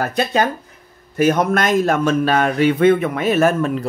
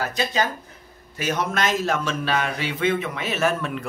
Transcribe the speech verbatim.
Chắc chắn thì hôm nay là mình review dòng máy này lên, mình